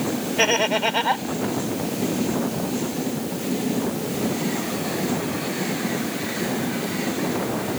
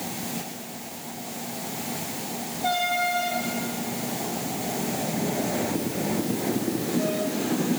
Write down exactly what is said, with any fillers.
(no speech)